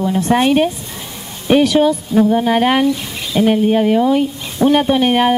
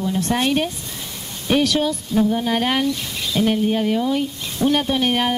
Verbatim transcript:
Buenos Aires. Ellos nos donarán en el día de hoy una tonelada